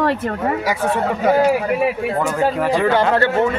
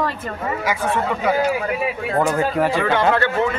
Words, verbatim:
একশো সত্তর টাকা বড় ভেটকি মাছের কাটা।